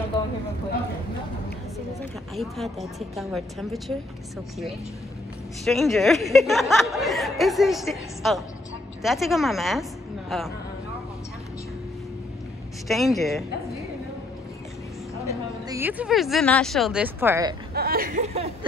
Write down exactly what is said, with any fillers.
I'll go in here real quick. So there's like an iPad that takes our temperature. So cute. Stranger. It's a sh oh, did I take off my mask? No. Oh. Stranger. That's weird. I don't know how the YouTubers did not show this part.